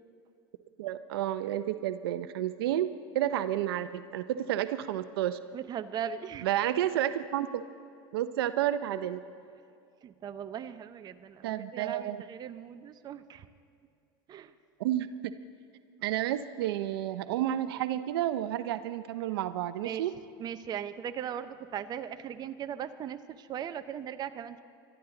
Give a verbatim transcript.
آه، يبقى أنتِ الكسبانة خمسين كده اتعادلنا على فكرة، أنا كنت سابقاكِ بخمستاشر بتهزري! بقى أنا كده سابقاكِ بخمسة بُصّي يعتبر اتعادلنا. طب والله حلو جدًا، لأ طب بجد هي لعبة تغيير المود مش ممكن. أنا بس هاقوم أعمل حاجة كده وهارجع تاني نكمّل مع بعض ماشي؟ ماشي، ماشي، يعني كده، كده برضه كنت عايزاه يبقى آخر game كده بس نفصل شوية ولو كده نرجع كمان ش